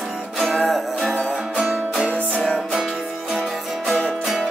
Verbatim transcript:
(no speech)